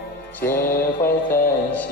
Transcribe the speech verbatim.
结怀在心。